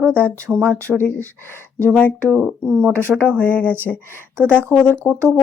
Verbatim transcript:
আর ঝুমার শরীর ঝুমা একটু মোটাসোটা হয়ে গেছে। তো দেখো ওদের কত